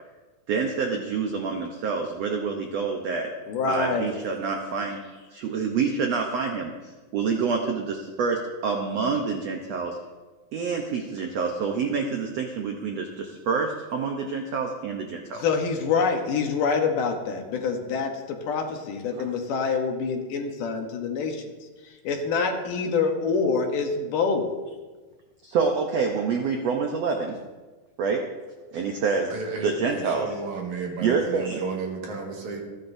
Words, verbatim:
Then said the Jews among themselves, whither will he go that right. uh, he shall not find, we should not find him? Will he go unto the dispersed among the Gentiles and teach the Gentiles? So he makes a distinction between the dispersed among the Gentiles and the Gentiles. So he's right. He's right about that, because that's the prophecy, that the Messiah will be an ensign to the nations. It's not either or, it's both. So, okay, when we read Romans eleven, right? And he says, hey, the hey, Gentiles, on, man, you're saying,